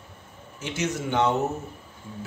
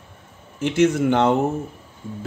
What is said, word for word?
It is now